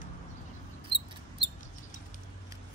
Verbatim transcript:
(no speech)